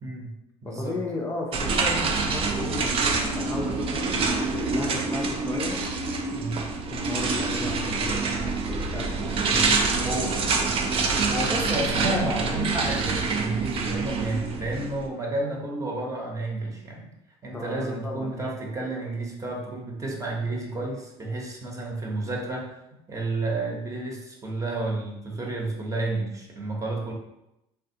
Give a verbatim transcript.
مم. بالظبط. فدي اه فدي أحاول أظبط شوية مم. هو بص، هو فعلا عندهم حق في حتة الانجليش منهم، يعني لأنه مجالنا كله عبارة عن انجليش يعني. انت اه لازم تكون طبعا. بتعرف تتكلم انجليزي، بتعرف تكون بتسمع انجليزي كويس، بحيث مثلا في المذاكرة ال- البلاي ليست كلها والتوتوريالز كلها انجليش، المقالات